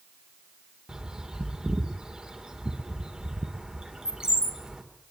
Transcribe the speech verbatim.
(no speech)